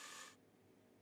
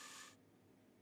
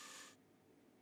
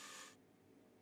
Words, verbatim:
(no speech)